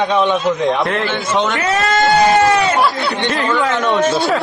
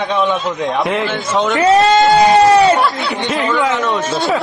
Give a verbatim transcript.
টাকাওয়ালা খোঁজে, আপনি শহরে মানুষ।